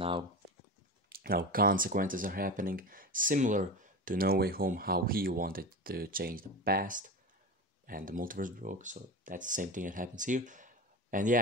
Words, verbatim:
now. Now consequences are happening, similar to No Way Home, how he wanted to change the past and the multiverse broke, so that's the same thing that happens here. And yeah,